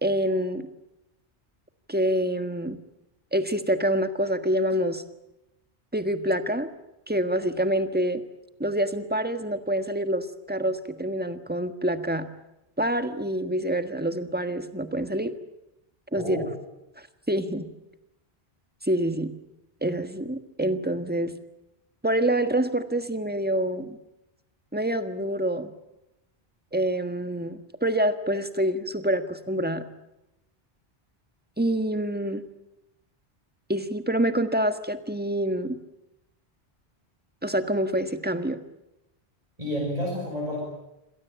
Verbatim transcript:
en que existe acá una cosa que llamamos pico y placa, que básicamente los días impares no pueden salir los carros que terminan con placa par y viceversa, los impares no pueden salir los días. Oh. Sí, sí, sí, sí, es así. Entonces, por el lado del transporte sí medio, medio duro, em, pero ya pues estoy súper acostumbrada. Y, mm, y sí, pero me contabas que a ti, mm, o sea, ¿cómo fue ese cambio? Y en mi caso, ¿cómo pasó?